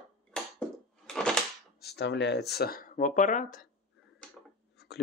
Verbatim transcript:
Вставляется в аппарат.